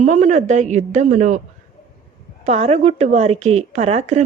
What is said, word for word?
గుమ్మమునొద్ద యుద్ధమును పారగొట్టు వారికి పరాక్రమ